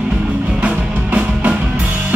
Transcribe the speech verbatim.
(no speech)